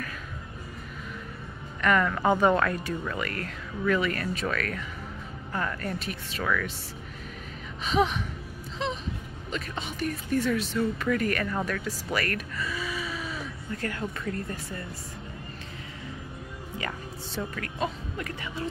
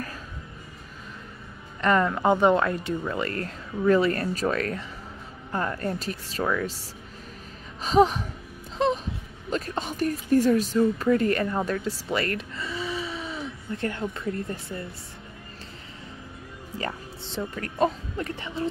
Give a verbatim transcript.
Um, although I do really, really enjoy uh, antique stores. Oh, oh, look at all these. These are so pretty and how they're displayed. Look at how pretty this is. Yeah, so pretty. Oh, look at that little